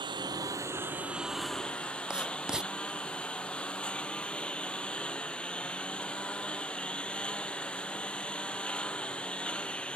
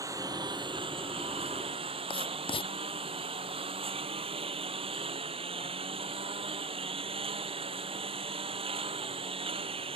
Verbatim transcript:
(no speech)